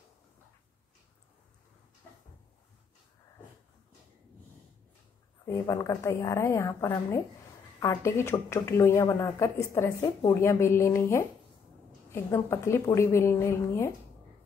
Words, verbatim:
ये बनकर तैयार है। यहाँ पर हमने आटे की छोटी छोटी लोइयाँ बनाकर इस तरह से पूड़ियाँ बेल लेनी है। एकदम पतली पूड़ी बेल लेनी है।